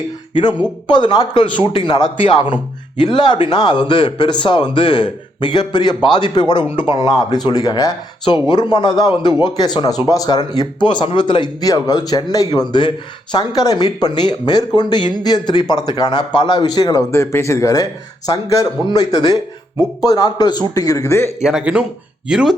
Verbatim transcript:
இன்னும் முப்பது நாட்கள் ஷூட்டிங் நடத்தி ஆகணும். இல்லை அப்படின்னா அது வந்து பெருசாக வந்து மிகப்பெரிய பாதிப்பை கூட உண்டு பண்ணலாம் அப்படின்னு சொல்லியிருக்காங்க. ஸோ ஒரு மனதாக வந்து ஓகே சொன்ன சுபாஸ்கரன் இப்போது சமீபத்தில் இந்தியாவுக்கு அதாவது சென்னைக்கு வந்து சங்கரை மீட் பண்ணி மேற்கொண்டு இந்தியன் த்ரீ படத்துக்கான பல விஷயங்களை வந்து பேசியிருக்காரு. சங்கர் முன்வைத்தது முப்பது நாட்கள் ஷூட்டிங் இருக்குது, எனக்கு இன்னும் இருபத்தி